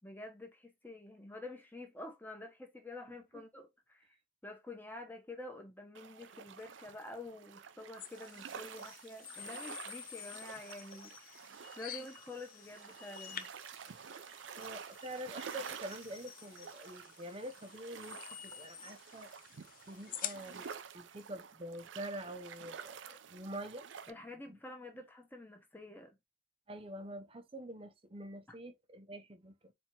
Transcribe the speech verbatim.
بجد تحسّي يعني هو ده مش ريف أصلًا، ده تحسّي كده حرفيًا فندق، اللي هو تكوني قاعدة كده وقدّام منِّك البركة بقى والشجر كده من كل ناحية، ده مش ريف يا جماعة يعني، ده جامد خالص بجد فعلًا. هو فعلًا أصلًا كمان بيقول لِك إن الجمال الطبيعي إن أنتِ تبقي عايشة في بيئة محيطة بزرع و ومَيّة. الحاجات دي فعلًا بجد بتحسّن من النفسية. أيوه، ما بتحسّن من نفس من نفسية الواحد وكده.